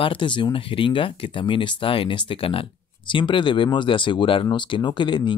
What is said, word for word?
partes de una jeringa que también está en este canal. Siempre debemos de asegurarnos que no quede ningún